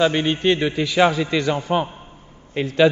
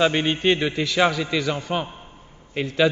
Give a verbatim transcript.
responsabilité de tes charges et tes enfants. Il t'a